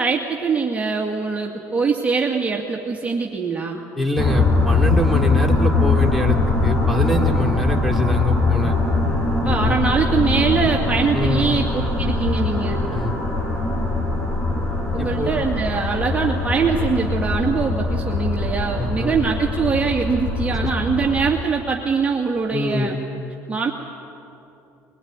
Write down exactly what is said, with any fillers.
டயத்துக்கு நீங்க உங்களுக்கு போய் சேர வேண்டிய இடத்துல போய் சேர்ந்துட்டீங்களா? இல்லங்க. பன்னெண்டு மணி நேரத்துல போ வேண்டிய இடத்துக்கு பதினஞ்சு மணி நேரம் கழிச்சு தாங்க போனேன். அப்ப அரை நாளுக்கு மேல ம். பயணத்திலேயே போக்கியிருக்கீங்க நீங்க. இப்போ உங்கள்ட்ட அந்த அழகான பயணம் செஞ்சதோட அனுபவம் பத்தி சொன்னீங்க இல்லையா? மிக நகைச்சுவையா இருந்துச்சு. ஆனா அந்த நேரத்துல பார்த்தீங்கன்னா, உங்களுடைய ம். மான